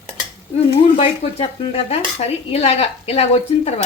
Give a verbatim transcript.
నూనె బయటకు వచ్చేస్తుంది కదా. సరే ఇలాగా ఇలాగ వచ్చిన తర్వాత